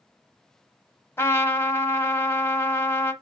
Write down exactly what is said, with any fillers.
(no speech)